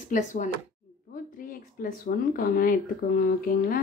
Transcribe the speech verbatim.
plus one. இப்போ three x plus one காமனாக எடுத்துக்கோங்க. ஓகேங்களா?